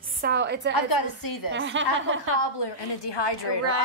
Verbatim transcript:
So it's a, I've got to see this. Apple cobbler and a dehydrator. Right.